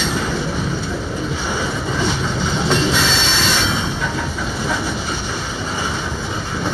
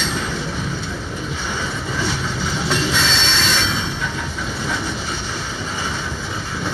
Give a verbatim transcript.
(no speech)